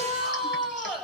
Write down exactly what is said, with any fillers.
(no speech)